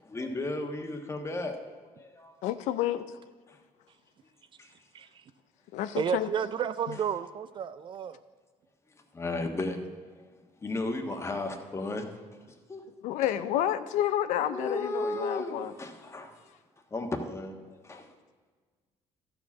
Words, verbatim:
Lee Bell, we need to come back. In two weeks. Hey, yeah, yeah, do that for me though. Post that, Lord. Alright, bet. You know we gonna have fun. Wait, what? Tell me that. I'm better. You know we gonna have fun. I'm playing.